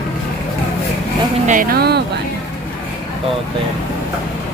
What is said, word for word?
เราเป็นไดเนาะบ้านโตเต็ม